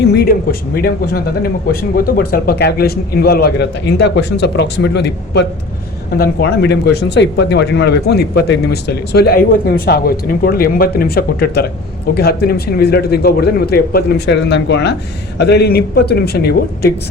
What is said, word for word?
Medium question medium question ಅಂತಂದರೆ ನಿಮ್ಮ question ಗೊತ್ತು ಬಟ್ ಸ್ವಲ್ಪ ಕ್ಯಾಲ್ಕುಲೇಷನ್ ಇನ್ವಾಲ್ವ್ ಆಗಿರುತ್ತೆ. ಇಂಥ ಕ್ವಶನ್ಸ್ ಅಪ್ರಾಕ್ಸಿಮೇಟ್ಲಿ ಒಂದು ಇಪ್ಪತ್ತು ಅಂತ ಅನ್ಕೋಣ. ಮೀಡಿಯಂ ಕ್ವಶನ್ಸ್ ಇಪ್ಪತ್ತು ನೀವು ಅಟೆಂಡ್ ಮಾಡಬೇಕು ಒಂದು ಇಪ್ಪತ್ತೈದು ನಿಮಿಷದಲ್ಲಿ. ಸೊ ಇಲ್ಲಿ ಐವತ್ತು ನಿಮಿಷ ಆಗೋಯ್ತು. ನಿಮ್ಮ ಟೋಟಲ್ ಎಂಬತ್ತು ನಿಮಿಷ ಕೊಟ್ಟಿರ್ತಾರೆ. ಓಕೆ, ಹತ್ತು ನಿಮಿಷ ವಿಸಿಟ್ ತಿಳ್ಕೊಬಿಡ್ತಾರೆ, ನಿಮ್ಮ ಹತ್ರ ಎಪ್ಪತ್ತು ನಿಮಿಷ ಇರೋದು ಅನ್ಕೋಣ. ಅದರಲ್ಲಿ ಇಪ್ಪತ್ತು ನಿಮಿಷ ನೀವು ಟ್ರಿಕ್ಸ್